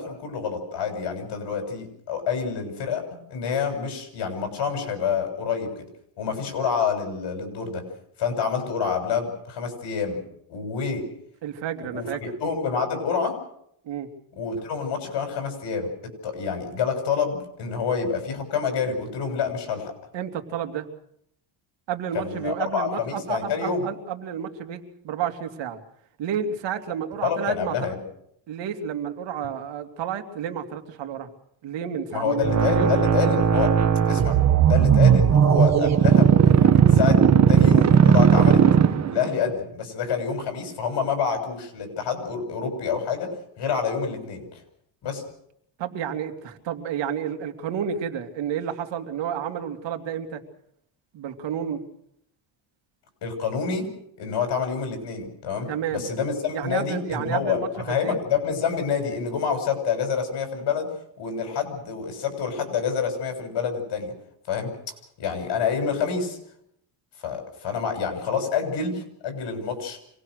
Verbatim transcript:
كله غلط عادي. يعني انت دلوقتي قايل للفرقه ان هي مش يعني ماتشها مش هيبقى قريب كده ومفيش قرعه لل- للدور ده، فانت عملت قرعه قبلها بخمس ايام و الفجر انا فاكر. وفاجئتهم بميعاد القرعه امم وقلت لهم الماتش كمان خمس ايام. الط- يعني جالك طلب ان هو يبقى فيه حكام اجانب، قلت لهم لا مش هلحق. امتى الطلب ده؟ قبل الماتش كان بي... قبل اربع الماتش خميس، يعني تاني يوم. قبل الماتش بايه؟ ب اربعة وعشرين ساعه. ليه ساعه لما القرعه الطلب طلعت كان ما قبلها اعترض... يعني. ليه لما القرعه طلعت ليه ما اعترضتش على القرعه؟ ليه من ما ساعه هو ده اللي من اتقال ده اللي اتقال ان هو اسمع، ده اللي اتقال ان هو قبلها ساعة تاني يوم القرعة اتعملت الاهلي قدم، بس ده كان يوم خميس، فهم ما بعتوش لاتحاد أور- اوروبي او حاجة غير على يوم الاثنين بس. طب يعني طب يعني ال- القانوني كده ان ايه اللي حصل؟ ان هو عملوا الطلب ده امتى؟ بالقانون. القانوني ان هو اتعمل يوم الاثنين تمام، بس تمام. ده مش ذنب يعني النادي قبل ان يعني قبل هو الماتش افهمك، بقد ده مش ذنب النادي ان جمعة وسبت اجازة رسمية في البلد، وان الحد السبت والحد اجازة رسمية في البلد التانية، فاهم؟ يعني انا قايل من الخميس، ف... فانا مع... يعني خلاص اجل اجل الماتش